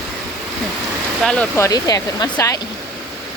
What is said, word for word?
ปลาโหลดพอดีแทกขึ้นมาไซ